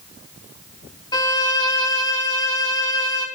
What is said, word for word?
(no speech)